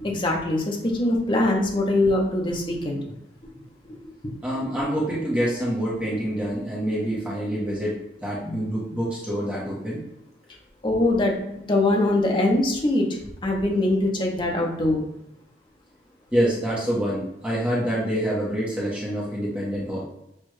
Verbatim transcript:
Exactly. So, speaking of plans, what are you up to this weekend? Um, I'm hoping to get some more painting done and maybe finally visit that new book bookstore that opened. Oh, that the one on the Elm Street. I've been meaning to check that out too. Yes, that's the one. I heard that they have a great selection of independent authors.